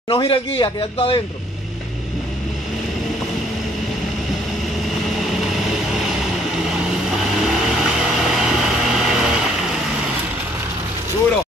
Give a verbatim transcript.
No gira el guía, que ya está adentro. Duro.